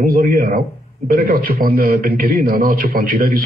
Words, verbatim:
نظرية راه بالك تشوف عن بن كرينا انا تشوف عن جيلاني